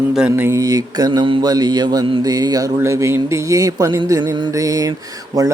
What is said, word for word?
வந்தனை இக்கணம் வலிய வந்தே அருள வேண்டியே பணிந்து நின்றேன். வள